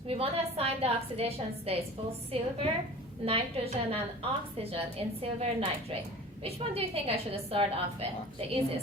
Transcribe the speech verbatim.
We want to assign the oxidation states for silver, nitrogen, and oxygen in silver nitrate. Which one do you think I should start off with? The easiest.